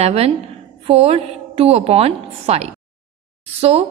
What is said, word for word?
eleven, four, two upon five. So